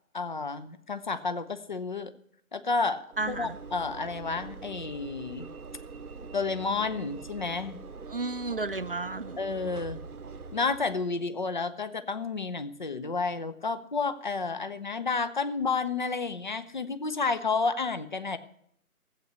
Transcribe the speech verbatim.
เอ่อ กันศาสตร์ ฟาโรห์ก็ซื้อ แล้วก็อพะวก ฮะ เอ่อ อะไรวะ ไอ้ Doraemon ใช่ไหม? อืม Doraemon เออ นอกจากดูวิดีโอแล้ว ก็จะต้องมีหนังสือด้วย แล้วก็พวก เอ่อ อะไรนะ Dragon Ball อะไรอย่างเงี้ย คือที่ผู้ชายเขาอ่านกันน่ะ